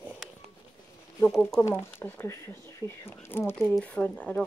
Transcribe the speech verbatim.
Donc on commence parce que je suis sur mon téléphone. Alors